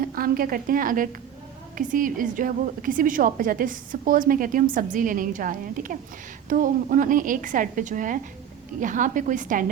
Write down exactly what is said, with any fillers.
हम क्या करते हैं, अगर किसी जो है वो किसी भी शॉप पे जाते हैं, सपोज़ मैं कहती हूँ हम सब्ज़ी लेने जा रहे हैं, ठीक है, तो उन्होंने एक साइड पे जो है यहाँ पे कोई स्टैंड